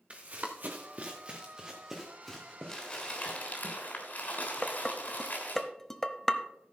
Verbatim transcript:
(no speech)